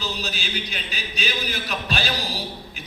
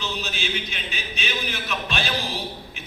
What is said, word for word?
ఉన్నది ఏమిటి అంటే దేవుని యొక్క భయము